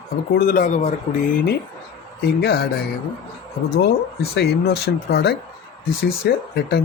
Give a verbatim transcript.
அப்போ கூடுதலாக வரக்கூடிய இனி இங்கே ஆட் ஆகிடும். அப்போ though is a inversion product, this is a return